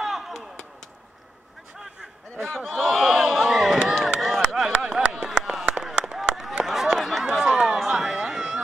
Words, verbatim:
Vai, vai, vai.